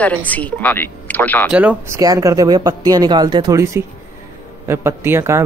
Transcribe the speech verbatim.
Currency. चलो scan करते भैया, पत्तियां निकालते हैं थोड़ी सी। पत्तियां कहाँ